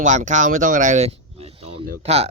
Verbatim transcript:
หว่านข้าวไม่ต้องอะไรเลยไม่ต้องเดี๋ยวถ้า